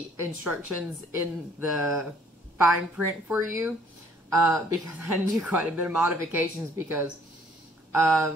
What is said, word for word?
instructions in the fine print for you uh, because I had to do quite a bit of modifications because um,